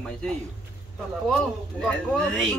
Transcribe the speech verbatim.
Mày gì? Bakul, bakul.